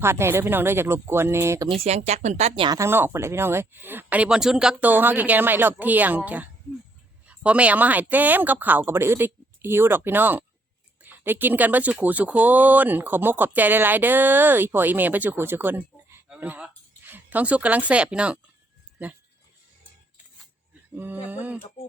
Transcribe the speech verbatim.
พัดให้เด้อพี่น้องเด้ออยากรบกวนเนี่ยก็มีเสียงจักรเป็นตัดหญ้าทางนอกคนเลยพี่น้องเลยอันนี้บอลชุนกักโตเฮากินแกงไม้รอบเที่ยงจ้ะพอแม่เอามาหายเต็มกับข่าวกับบริอึดได้หิวดอกพี่น้องได้กินกันบัดสุขูสุคนขอบมกขอบใจหลายๆเด้ออีพ่ออีแม่บัดสุขูสุคนท้องสุกกำลังแซ่บพี่น้องนะอืม